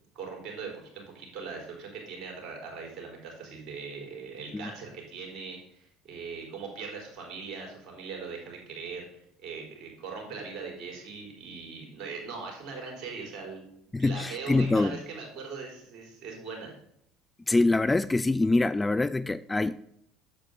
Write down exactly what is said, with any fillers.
corrompiendo de poquito en poquito la destrucción que tiene a, ra a raíz de la metástasis de el cáncer que tiene, eh, cómo pierde a su familia, su familia lo deja de querer, eh, corrompe la vida de Jesse y eh, no, es una gran serie, o sea, la veo Tiene y cada vez todo. que me acuerdo es, es, es buena. Sí, la verdad es que sí, y mira, la verdad es de que hay